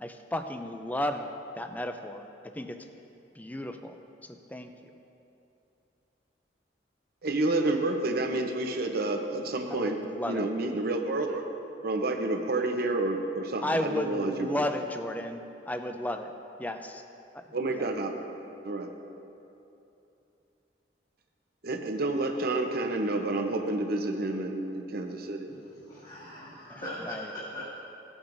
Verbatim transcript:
I fucking love that metaphor. I think it's beautiful. So thank you. Hey, you live in Berkeley. That means we should, uh, at some point, you know, meet in the real world, or I'll invite you to a party here or, or something. I would love it, Jordan. I would love it. Yes. We'll make that happen. All right. And, and don't let John Cannon know, but I'm hoping to visit him in, in Kansas City. Right.